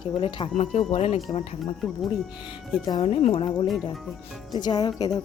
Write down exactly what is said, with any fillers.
কে বলে ঠাকুমাকেও বলে নাকি, আমার ঠাকুমা একটু বুড়ি, এই কারণে মনা বলেই ডাকে। তো যাই হোক, এ